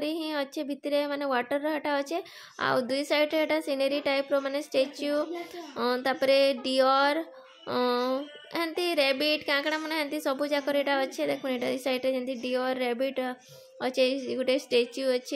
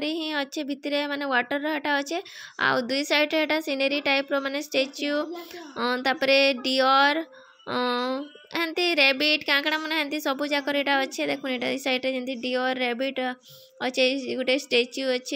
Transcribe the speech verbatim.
ही अच्छे भितर माने वाटर हटा अच्छे आ दुई साइड हेटा सीनरी टाइप रो माने स्टैच्यू तापरे डियर एंती रेबिट काकड़ा माने एंती सब जाकर एटा अच्छे देखो एटा साइड रे जेंती डियर रेबिट अच्छे गोटे स्टैच्यू अच्छे।